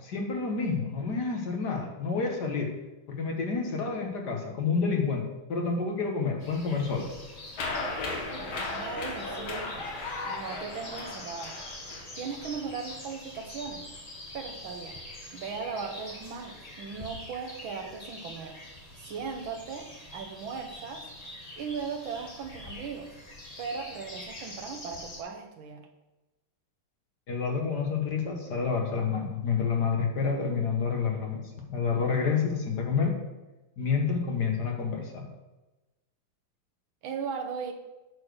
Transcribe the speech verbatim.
Siempre es lo mismo, no me dejas hacer nada, no voy a salir, porque me tienes encerrado en esta casa, como un delincuente, pero tampoco quiero comer, puedes comer solo. No te tengo encerrado. Tienes que mejorar las calificaciones, pero está bien. Ve a lavarte las manos, no puedes quedarte sin comer. Siéntate, almuerzas y luego te vas con tus amigos, pero regresas temprano para que puedas estudiar. Eduardo con una sonrisa sale a lavarse las manos, mientras la madre espera terminando de arreglar la mesa. Eduardo regresa y se sienta a comer, mientras comienzan a conversar. Eduardo y...